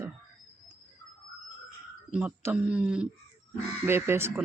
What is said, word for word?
మొత్తం వేపేసుకున్న